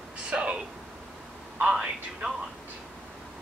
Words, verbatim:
So, I do not.